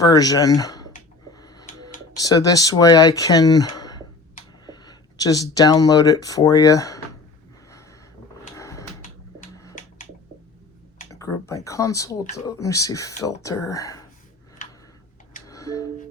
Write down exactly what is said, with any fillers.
version. So this way I can just download it for you. Group by console. Let me see, filter.